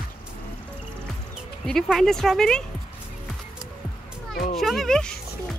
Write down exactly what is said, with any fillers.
Did you find the strawberry? Oh. Show me, Vish.